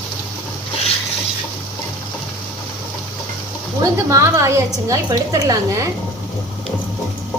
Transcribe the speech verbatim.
உளுந்து மாவு ஆயாச்சுங்க. இப்போ எடுத்துடலாங்க.